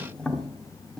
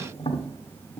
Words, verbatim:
(no speech)